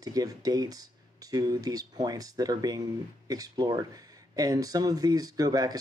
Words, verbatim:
to give dates to these points that are being explored. And some of these go back